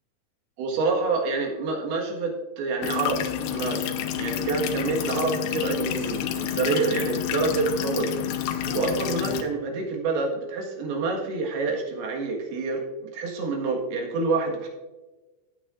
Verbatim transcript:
وصراحة يعني ما ما شُفت يعني عرب ما يعني كانت كمية العرب كتير قليلين، سريع يعني بدرجة تخوّف، وأصلًا هناك يعني بهاديك البلد بتحس إنه ما في حياة اجتماعية كثير، بتحسّهم إنه يعني كل واحد بح